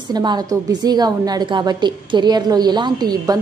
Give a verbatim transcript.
సినిమాలతో బిజీగా ఉన్నాడు కాబట్టి కెరియర్లో ఎలాంటి ఇబ్బంది